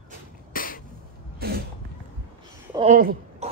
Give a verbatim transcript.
Ê.